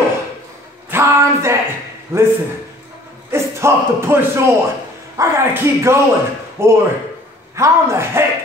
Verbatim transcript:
times that, listen, it's tough to push on. I gotta keep going, or how in the heck